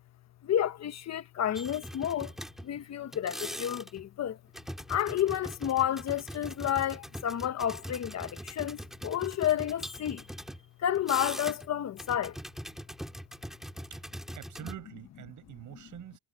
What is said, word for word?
We appreciate kindness more, we feel gratitude deeper, and even small gestures like someone offering directions or sharing a seat can melt us from inside. Absolutely. And the emotions